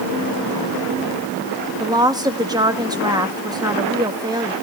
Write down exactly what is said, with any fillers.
The loss of the Joggins raft was not a real failure.